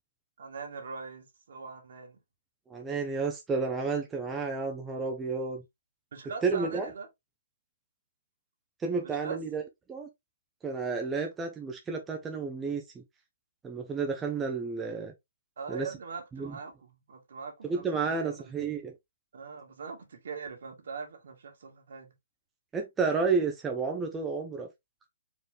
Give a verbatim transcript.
عناني الريس، هو عناني. عناني يا اسطى، ده انا عملت معاه يا نهار ابيض. مش قصة الترم عناني ده ده؟ الترم بتاع مش عناني قصة. ده كان اللي هي بتاعت المشكلة بتاعت انا ومنيسي لما كنا دخلنا ال- اه يا لناس ابني، ما أنا كنت التليفون. معاكم أنا كنت معاكم انت في كنت أول معانا ترم. صحيح. اه بس أنا كنت كارف، أنا كنت عارف إحنا مش هيحصل حاجة. انت يا ريس يا ابو عمرو طول عمرك.